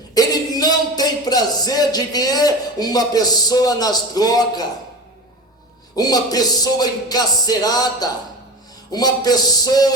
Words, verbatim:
Ele não tem prazer de ver uma pessoa nas drogas, uma pessoa encarcerada, uma pessoa